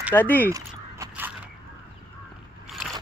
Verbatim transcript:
Tadi.